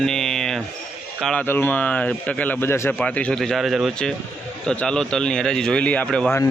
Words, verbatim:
અને કાળા તલમાં ટકેલા બજાર છે પાંત્રીસોથી ચાર હજાર વચ્ચે। તો ચાલો તલની હરાજી જોઈ લઈએ આપણે વાહન